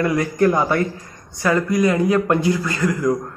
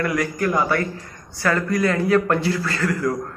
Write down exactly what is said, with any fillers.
लिख के लाता ही सेल्फी लेनी है पंजी रुपये दे दो।